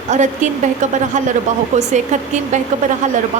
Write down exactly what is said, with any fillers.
Arat kin beh ka baraha larba ho ko se khat kin beh ka baraha larba